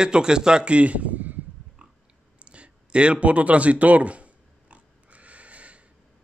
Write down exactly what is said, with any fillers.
Esto que está aquí es el pototransitor.